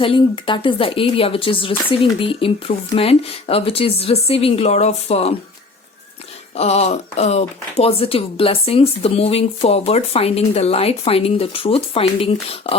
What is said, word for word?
telling that is the area which is receiving the improvement, uh, which is receiving a lot of uh, Uh, uh, positive blessings, the moving forward, finding the light, finding the truth, finding uh,